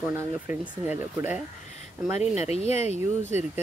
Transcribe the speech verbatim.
போனாங்க ஃப்ரெண்ட்ஸுங்க கூட. இந்த மாதிரி நிறைய யூஸ் இருக்குது.